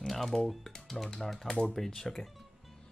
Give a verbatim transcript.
about dot dot about page. Okay.